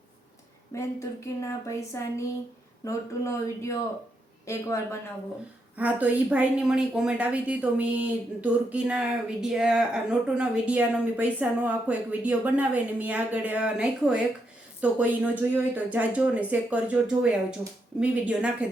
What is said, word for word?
બેન, તુર્કીના પૈસાની નોટુનો વિડીયો એકવાર બનાવો. હા, તો ઈ ભાઈની મને કોમેન્ટ આવી હતી, તો મેં તુર્કીના વિડીયા નોટોના વિડીયાનો મેં પૈસાનો આખો એક વિડીયો બનાવે ને મેં આગળ નાખ્યો એક. તો કોઈ નો જોયો હોય તો જાજો ને ચેક કરજો, જોઈ આવજો. મેં વિડીયો નાખે